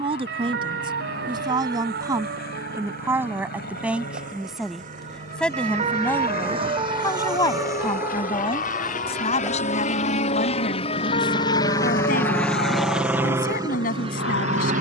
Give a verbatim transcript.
old acquaintance, who saw young Pump in the parlor at the bank in the city, said to him familiarly, "How's your wife, Pump, my boy?" Snobbish and having only one pair of boots. Her favorite. And certainly nothing snobbish